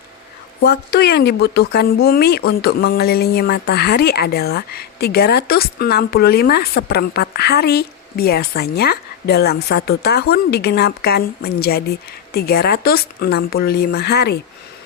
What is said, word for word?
Waktu yang dibutuhkan bumi untuk mengelilingi matahari adalah tiga ratus enam puluh lima seperempat hari. Biasanya dalam satu tahun digenapkan menjadi tiga ratus enam puluh lima hari.